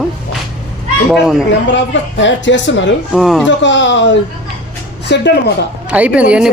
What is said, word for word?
Number of గా తయారు చేస్తున్నారు. ఇది ఒక సెట్ అన్నమాట. అయిపోయింది. ఎన్ని